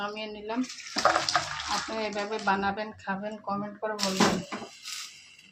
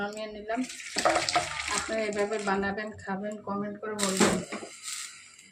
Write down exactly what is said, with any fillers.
নামিয়ে নিলাম। আপনারা এভাবে বানাবেন, খাবেন, কমেন্ট করে বলবেন।